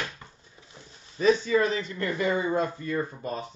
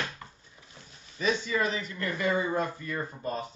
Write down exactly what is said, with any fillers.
This year, I think, is going to be a very rough year for Boston.